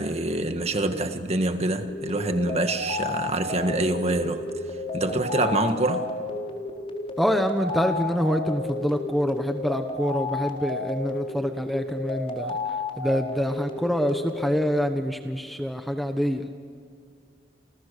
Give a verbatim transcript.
المشاغل بتاعت الدنيا وكده الواحد مبقاش عارف يعمل اي هوايه له. انت بتروح تلعب معاهم كوره؟ اه يا عم، انت عارف ان انا هوايتي المفضله الكوره، بحب العب كوره وبحب ان انا اتفرج عليها كمان. ده ده ده الكوره اسلوب حياه يعني، مش مش حاجه عاديه.